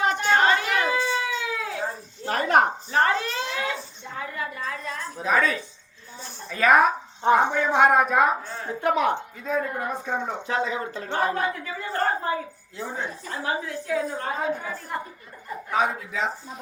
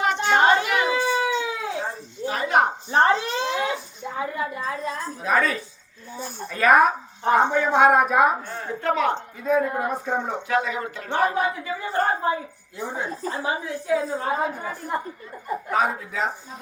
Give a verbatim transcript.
Daddy అయ్యా రామయ్య మహారాజా మిత్రమా ఇదే నీకు నమస్కారంలో చల్లగా పెడతాను.